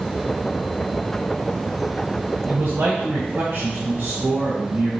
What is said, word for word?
It was like the reflections from a score of near